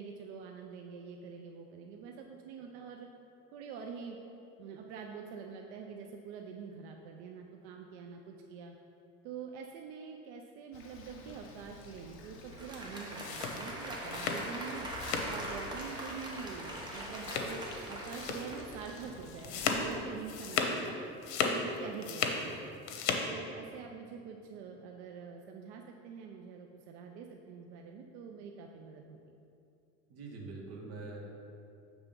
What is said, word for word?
कि चलो आनंद लेंगे, ये करेंगे, वो करेंगे, वैसा कुछ नहीं होता और थोड़ी और ही अपराध बोध सा लगने लगता है कि जैसे पूरा दिन ही खराब कर दिया, ना तो काम किया, ना कुछ किया। तो ऐसे में कैसे मतलब जब भी अवकाश मिले तो उसका पूरा आनंद अवकाश जो है सार्थक हो जाए। ऐसे आप मुझे कुछ अगर समझा सकते हैं, मुझे अगर कुछ सलाह दे सकते हैं इस बारे में तो मेरी काफ़ी मदद होगी। जी, जी, बिल्कुल, मैं